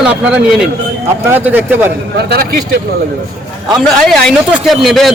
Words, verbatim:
আপনারা নিয়ে নিন, আপনারা তো দেখতে পারেন তারা কি স্টেপ নেবে। আমরা এই আইনত স্টেপ নেবে,